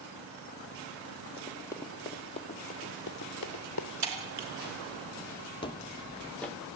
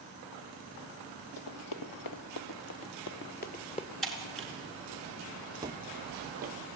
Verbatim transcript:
(no speech)